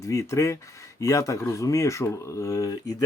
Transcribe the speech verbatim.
дві-три. І я так розумію, що е, іде